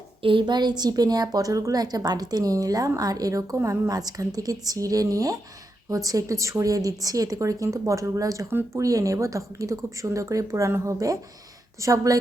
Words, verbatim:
এইবার এই চিপে নেওয়া পটলগুলো একটা বাটিতে নিয়ে নিলাম, আর এরকম আমি মাঝখান থেকে চিড়ে নিয়ে হচ্ছে একটু ছড়িয়ে দিচ্ছি। এতে করে কিন্তু পটলগুলো যখন পুড়িয়ে নেব তখন কিন্তু খুব সুন্দর করে পোড়ানো হবে। তো সবগুলো